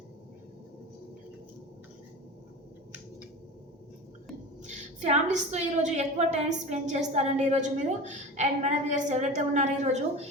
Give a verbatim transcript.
ఫ్యామిలీస్తో ఈరోజు ఎక్కువ టైం స్పెండ్ చేస్తారండి ఈరోజు మీరు. అండ్ మన వ్యూయర్స్ ఎవరైతే ఉన్నారో ఈరోజు